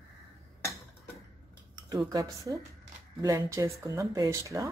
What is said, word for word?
Two cups blend చేసుకుందాం పేస్ట్లో.